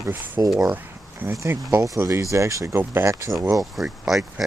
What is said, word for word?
before, and I think both of these actually go back to the Willow Creek bike path.